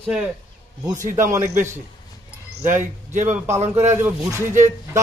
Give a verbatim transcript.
ভুসির দাম অনেক বেশি, যাই যেভাবে পালন করে ভুসি যে